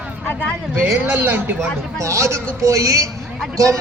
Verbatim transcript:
వేళ్ల లాంటి వాడు పాదుకుపోయి